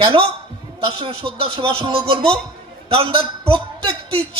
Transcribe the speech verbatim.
কেন তার সঙ্গে শ্রদ্ধা সেবা সঙ্গ করবো? কারণ তার প্রত্যেকটি